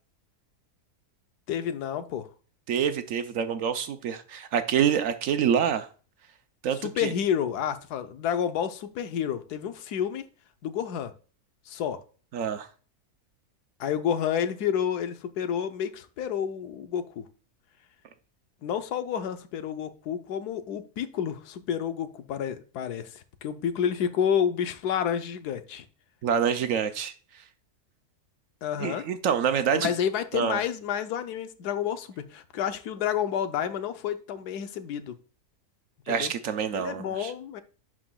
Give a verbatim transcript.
Teve não, pô. Teve, teve o Dragon Ball Super. Aquele, aquele lá, tanto Super que. Hero. Ah, você tá falando. Dragon Ball Super Hero. Teve um filme do Gohan. Só. Ah, Aí o Gohan, ele virou, ele superou, meio que superou o Goku. Não só o Gohan superou o Goku, como o Piccolo superou o Goku, pare- parece. Porque o Piccolo, ele ficou o bicho laranja gigante. Laranja Gigante. E- Aham. Então, na verdade. Mas aí vai ter Ah, mais, mais do anime Dragon Ball Super. Porque eu acho que o Dragon Ball Daima não foi tão bem recebido. acho Entendeu? que também Ele é não. bom,